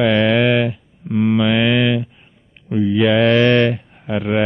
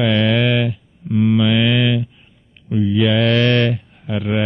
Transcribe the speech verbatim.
है, मैं, य, र।